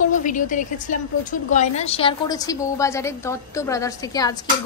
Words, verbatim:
করবো ভিডিওতে রেখেছিলাম প্রচুর গয়না শেয়ার করেছি বউবাজারের দত্ত ব্রাদার্স থেকে আজকের